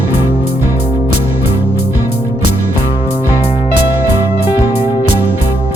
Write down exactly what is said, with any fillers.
(no speech)